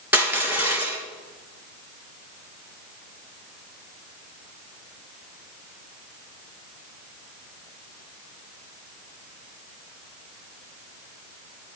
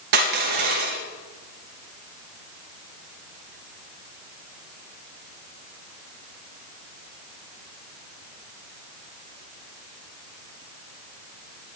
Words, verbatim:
(no speech)